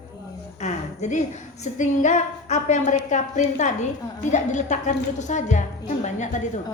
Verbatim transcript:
Nah, jadi sehingga apa yang mereka print tadi uh-uh. tidak diletakkan begitu saja, kan banyak tadi tuh.